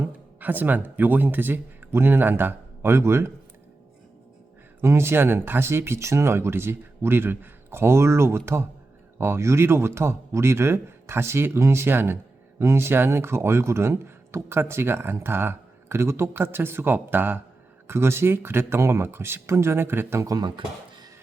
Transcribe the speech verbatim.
하지만 요거 힌트지? 우리는 안다. 얼굴. 응시하는 다시 비추는 얼굴이지. 우리를 거울로부터 어, 유리로부터 우리를 다시 응시하는 응시하는 그 얼굴은 똑같지가 않다. 그리고 똑같을 수가 없다. 그것이 그랬던 것만큼 십 분 전에 그랬던 것만큼